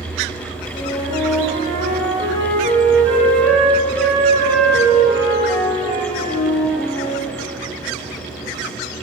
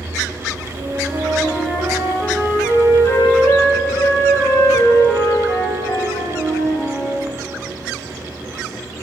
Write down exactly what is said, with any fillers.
(no speech)